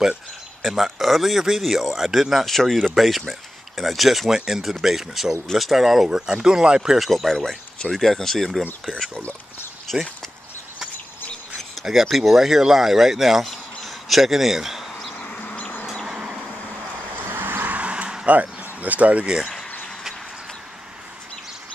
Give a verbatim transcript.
But in my earlier video, I did not show you the basement, and I just went into the basement. So let's start all over. I'm doing a live Periscope, by the way, so you guys can see I'm doing Periscope. Look, see? I got people right here live right now checking in. All right, let's start again.